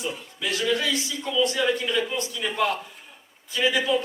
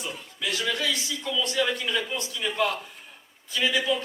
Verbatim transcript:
Mais je vais ici commencer avec une réponse qui n'est pas, qui ne dépend pas